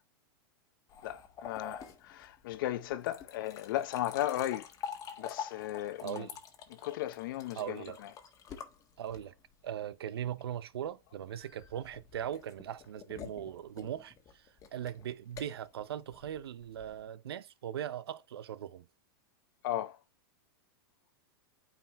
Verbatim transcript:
لا ما مش جاي تصدق. آه لا سمعتها قريب بس آه اقول من من كتر اساميهم مش جاي اقول في لك دماغي. اقول لك آه كان ليه مقولة مشهورة لما مسك الرمح بتاعه، كان من احسن الناس بيرموا رموح. قال لك: ب- بها قتلت خير ال- الناس وبها اقتل اشرهم. اه